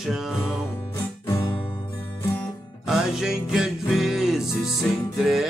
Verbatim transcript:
chão. A gente às vezes se entrega.